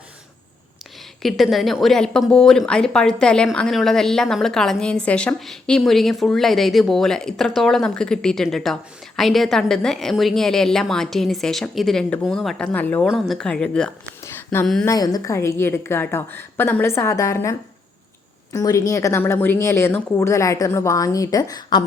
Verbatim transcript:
കിട്ടുന്നതിന് ഒരല്പം പോലും അതിൽ പഴുത്ത ഇലയും അങ്ങനെയുള്ളതെല്ലാം നമ്മൾ കളഞ്ഞതിന് ശേഷം ഈ മുരിങ്ങ ഫുള്ള് ഇത് ഇതുപോലെ ഇത്രത്തോളം നമുക്ക് കിട്ടിയിട്ടുണ്ട് കേട്ടോ. അതിൻ്റെ തണ്ടിന്ന് മുരിങ്ങ ഇലയെല്ലാം മാറ്റിയതിന് ശേഷം ഇത് രണ്ട് മൂന്ന് വട്ടം നല്ലോണം ഒന്ന് കഴുകുക, നന്നായി ഒന്ന് കഴുകിയെടുക്കുക കേട്ടോ. അപ്പോൾ നമ്മൾ സാധാരണ മുരിങ്ങയൊക്കെ നമ്മൾ മുരിങ്ങയിലയൊന്നും കൂടുതലായിട്ട് നമ്മൾ വാങ്ങിയിട്ട്